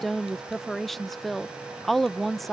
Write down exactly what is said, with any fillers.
stone with perforations filled, all of one side.